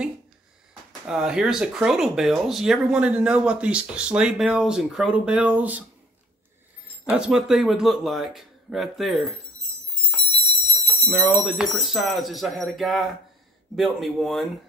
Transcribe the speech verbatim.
Uh, here's the Crotal bells. You ever wanted to know what these sleigh bells and Crotal bells? That's what they would look like right there. And they're all the different sizes. I had a guy built me one.